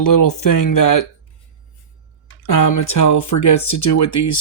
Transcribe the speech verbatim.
little thing that uh, Mattel forgets to do with these